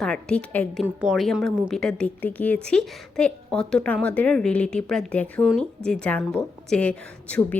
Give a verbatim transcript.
তার ঠিক একদিন পরেই আমরা মুভিটা দেখতে গিয়েছি, তাই অতটা আমাদের রিলেটিভরা দেখেওনি যে জানবো যে ছবি